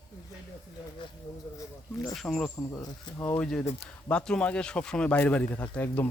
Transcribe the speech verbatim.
সংরক্ষণ করে রাখছে। হ্যাঁ, ওই যে বাথরুম আগে সবসময় বাইরে বাড়িতে থাকতো, একদম